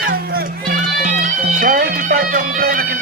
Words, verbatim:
Şehit İttihat Camusları'nın